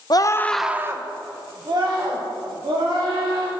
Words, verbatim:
Ah! Ah! Ah!